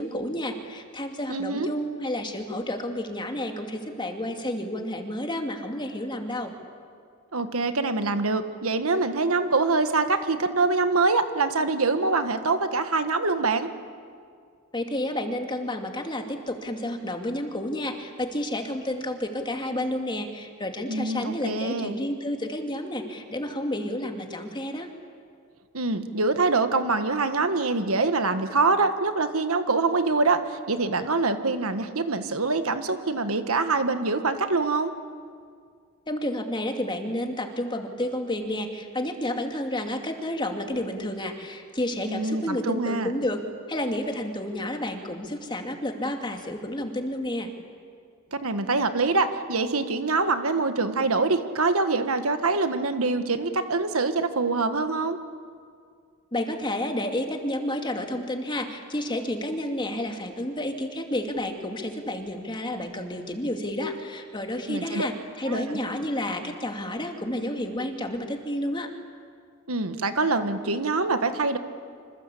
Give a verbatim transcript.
cũ nha. Tham gia hoạt Ừm động hứm. chung hay là sự hỗ trợ công việc nhỏ nè cũng sẽ giúp bạn quan xây dựng quan hệ mới đó mà không gây hiểu lầm đâu. OK, cái này mình làm được. Vậy nếu mình thấy nhóm cũ hơi xa cách khi kết nối với nhóm mới á, làm sao để giữ mối quan hệ tốt với cả hai nhóm luôn bạn? Vậy thì á, bạn nên cân bằng bằng cách là tiếp tục tham gia hoạt động với nhóm cũ nha và chia sẻ thông tin công việc với cả hai bên luôn nè, rồi tránh so Ừm, sánh hay OK. là kể chuyện riêng tư giữa các nhóm nè, để mà không bị hiểu lầm là chọn phe đó. Ừm, giữ thái độ công bằng giữa hai nhóm nghe thì dễ mà làm thì khó đó, nhất là khi nhóm cũ không có vui đó. Vậy thì bạn có lời khuyên nào nha, giúp mình xử lý cảm xúc khi mà bị cả hai bên giữ khoảng cách luôn không? Trong trường hợp này đó thì bạn nên tập trung vào mục tiêu công việc nè và nhắc nhở bản thân rằng á, kết nối rộng là cái điều bình thường à. Chia sẻ cảm xúc Ừm, với tập người tin trung tưởng ha. cũng được, hay là nghĩ về thành tựu nhỏ đó bạn cũng giúp giảm áp lực đó và giữ vững lòng tin luôn nè. Cách này mình thấy hợp lý đó. Vậy khi chuyển nhóm hoặc cái môi trường thay đổi đi, có dấu hiệu nào cho thấy là mình nên điều chỉnh cái cách ứng xử cho nó phù hợp hơn không? Bạn có thể á, để ý cách nhóm mới trao đổi thông tin ha, chia sẻ chuyện cá nhân nè hay là phản ứng với ý kiến khác biệt, các bạn cũng sẽ giúp bạn nhận ra đó là bạn cần điều chỉnh điều gì đó. Rồi đôi khi Mình đó sẽ để ha, thay đổi nhỏ như là cách chào hỏi đó cũng là dấu hiệu quan trọng để mà thích nghi luôn á. Ừm, tại có lần mình chuyển nhóm và phải thay đổi